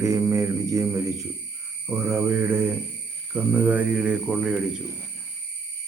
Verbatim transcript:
മേൽ വിജയം വരിച്ചു. അവർ അവയുടെ കന്നുകാലികളെ കൊള്ളയടിച്ചു.